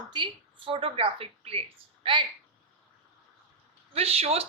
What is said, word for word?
the photographic plates, right, which shows